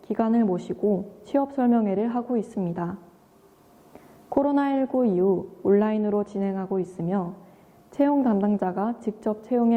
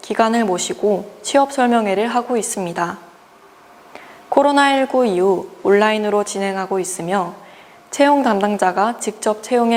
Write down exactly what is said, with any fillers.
기관을 모시고 취업 설명회를 하고 있습니다. 코로나십구 이후 온라인으로 진행하고 있으며 채용 담당자가 직접 채용에